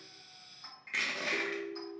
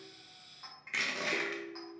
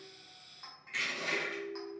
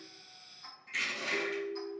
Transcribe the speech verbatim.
(no speech)